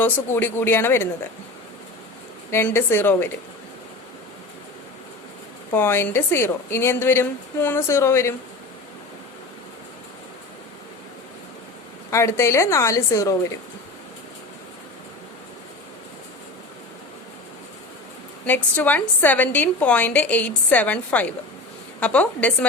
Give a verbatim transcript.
Zeros കൂടി കൂടിയാണ് വരുന്നത്. രണ്ട് സീറോ വരും. Point zero. ഇനി എന്ത് വരും? മൂന്ന് സീറോ വരും. അടുത്തതിൽ നാല് സീറോ വരും. Next one seventeen point eight seven five. അപ്പോൾ ഡെസിമൽ